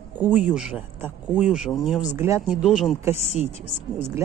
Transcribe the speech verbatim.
такую же, такую же. У нее взгляд не должен косить. Взгляд